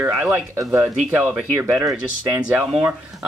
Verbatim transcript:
I like the decal over here better. It just stands out more.